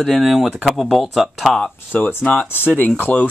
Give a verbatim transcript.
it in with a couple bolts up top so it's not sitting close